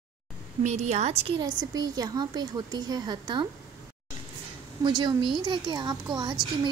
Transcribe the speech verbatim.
मेरी आज की रेसिपी यहाँ पे होती है ख़त्म। मुझे उम्मीद है कि आपको आज की मेरी